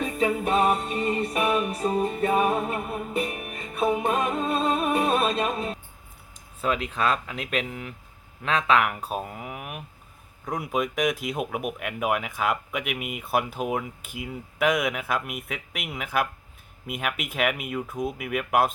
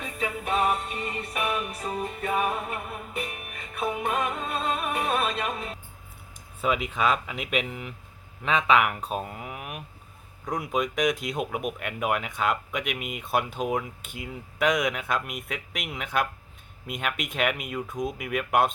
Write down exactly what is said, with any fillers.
กันบาปที่สร้างสุขยาเข้ามายำสวัสดีครับอันนี้เป็นหน้าต่างของรุ่นโปรเจคเตอร์ ที หก ระบบ Android นะครับก็จะมี Control Center นะครับมี Setting นะครับมี Happy Cat มี YouTube มี Web Browser